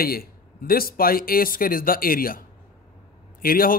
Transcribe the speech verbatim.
ये this pi A square is the area, area हो